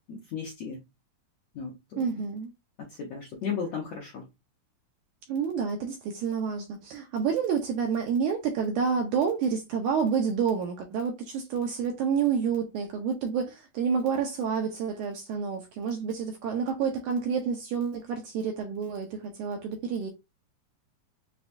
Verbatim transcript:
внести, ну, тут Мгм. от себя, чтобы мне было там хорошо. Ну да, это действительно важно. А были ли у тебя моменты, когда дом переставал быть домом, когда вот ты чувствовала себя там неуютно, и как будто бы ты не могла расслабиться в этой обстановке? Может быть, это в ка- на какой-то конкретной съемной квартире так было, и ты хотела оттуда переехать?